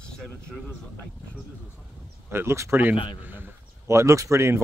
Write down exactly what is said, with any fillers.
Seven sugars or eight sugars or something. It looks pretty. I can't even remember. Well, it looks pretty involved.